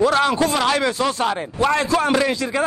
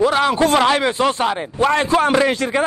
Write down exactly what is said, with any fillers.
war aan ku farxay bay soo saareen waxay ku amreen shirkadaha